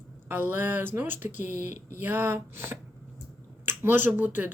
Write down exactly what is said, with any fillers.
Але, знову ж таки, я можу бути